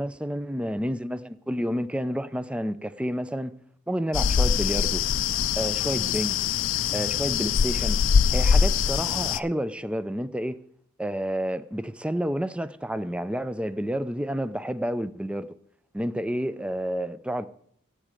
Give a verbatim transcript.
مثلا ننزل مثلا كل يومين كده نروح مثلا كافيه مثلا، ممكن نلعب شويه بلياردو، آه شويه بينج، آه شويه بلاي ستيشن. هي حاجات صراحه حلوه للشباب ان انت ايه، آه بتتسلى ونفس الوقت بتتعلم. يعني لعبه زي البلياردو دي انا بحب قوي البلياردو، ان انت ايه آه تقعد